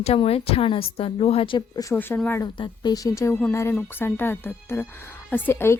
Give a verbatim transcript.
त्याच्यामुळे छान असतं. लोहाचे शोषण वाढवतात, पेशींचे होणारे नुकसान टाळतात. तर असे एक